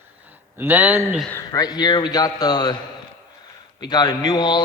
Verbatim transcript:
And then right here we got the we got a new haul.